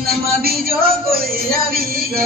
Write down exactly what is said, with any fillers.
નમ બીજો કોઈ આવી